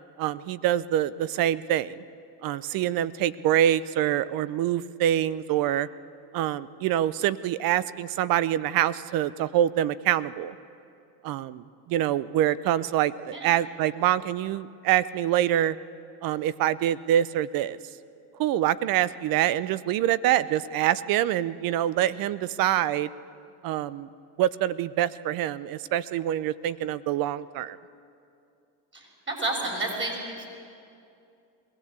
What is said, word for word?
um, he does the the same thing. Um, seeing them take breaks or or move things or um, you know simply asking somebody in the house to to hold them accountable. Um, you know, where it comes to like as like, "Mom, can you ask me later um, if I did this or this?" Cool, I can ask you that and just leave it at that. Just ask him and, you know, let him decide um, what's going to be best for him, especially when you're thinking of the long term. That's awesome. That's the